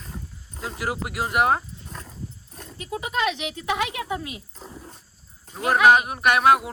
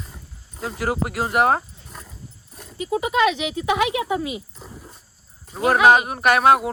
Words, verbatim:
तुमची रोप घेऊन जावा. ती कुठं काळजी आहे, तिथं आहे की आता मी. वरनं अजून काय मागू